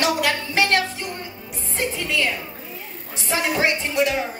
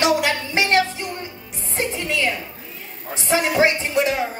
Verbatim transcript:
know that many of you sitting here celebrating with her.